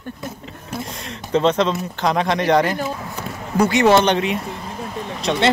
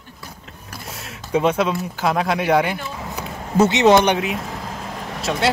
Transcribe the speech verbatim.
तो बस अब हम खाना खाने जा रहे हैं, भूखी बहुत लग रही है, चलते हैं।